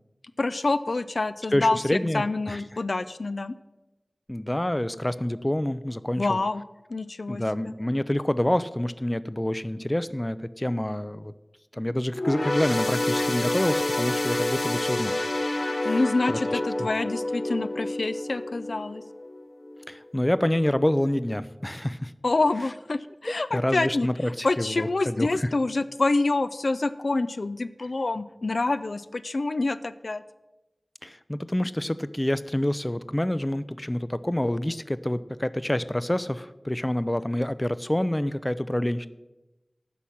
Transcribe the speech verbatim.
Прошел, получается, Всё еще сдался среднее. экзамену удачно, да? Да, с красным дипломом закончил. Вау, ничего Да, себе. мне это легко давалось, потому что мне это было очень интересно. Эта тема, вот там я даже к экз к экзаменам практически не готовился, потому что я как будто бы всё знал Ну, значит, это практически. твоя действительно профессия оказалась. Но я по ней не работал ни дня. О боже, Разве опять что на не практике в почему ходил. здесь-то уже твоё, всё закончил, диплом, нравилось, почему нет опять? Ну, потому что всё-таки я стремился вот к менеджменту, к чему-то такому, а логистика- это вот какая-то часть процессов, причем она была там и операционная, а не какая-то управленческая.